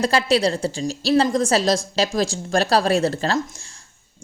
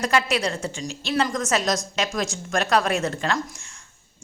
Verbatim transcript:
ഇത് കട്ട് ചെയ്തെടുത്തിട്ടുണ്ട്. ഇനി നമുക്കിത് സെല്ലോ ടേപ്പ് വെച്ചിട്ട് പോലെ കവർ ചെയ്തെടുക്കണം.